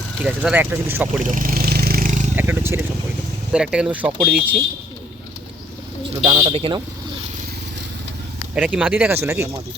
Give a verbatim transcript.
ঠিক আছে দাদা, একটা কিন্তু শক করে দাও, একটা একটু ছেড়ে শক করে দাও। দাদা একটা কিন্তু শক করে দিচ্ছি, ডানাটা দেখে নাও। এটা কি মাদি দেখাচ্ছো নাকি?